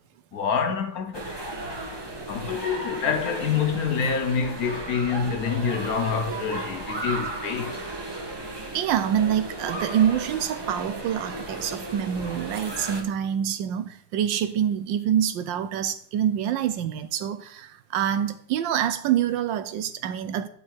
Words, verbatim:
Warm, comfort, comforted. That, that emotional layer makes the experience linger long after the details fade. Yeah, I mean, like uh, the emotions are powerful architects of memory, right? Sometimes, you know, reshaping events without us even realizing it. So, and you know, as per neurologists, I mean, a